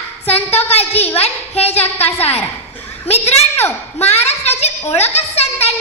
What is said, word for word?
संतों का जीवन हे जग का सहारा. मित्रांनो, महाराष्ट्राची ओळखच संतांनी